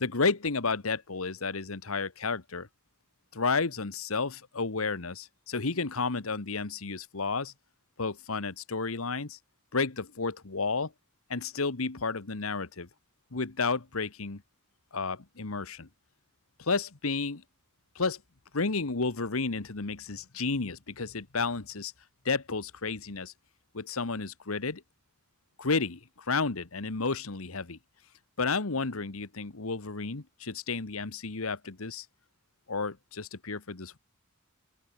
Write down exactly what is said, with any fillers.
The great thing about Deadpool is that his entire character thrives on self-awareness, so he can comment on the M C U's flaws, poke fun at storylines, break the fourth wall, and still be part of the narrative without breaking uh, immersion. Plus, being, plus bringing Wolverine into the mix is genius because it balances Deadpool's craziness with someone who's gritted, gritty, grounded, and emotionally heavy. But I'm wondering, do you think Wolverine should stay in the M C U after this, or just appear for this